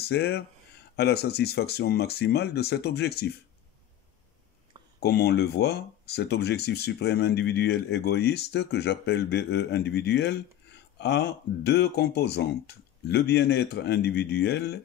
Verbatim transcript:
nécessaires à la satisfaction maximale de cet objectif. Comme on le voit, cet objectif suprême individuel égoïste, que j'appelle B E individuel, a deux composantes, le bien-être individuel